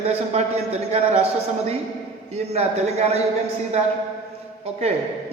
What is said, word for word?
Telugu Desam Party and Telangana Rashtra Samiti in uh, Telangana, you can see that. Okay.